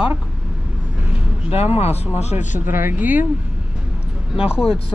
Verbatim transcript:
Парк. Дома сумасшедшие дорогие. Находится